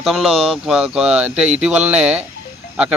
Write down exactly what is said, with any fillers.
గతంలో అంటే ఇటీవలనే అక్కడ